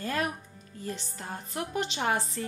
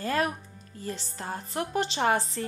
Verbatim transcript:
Ev je staco počasi.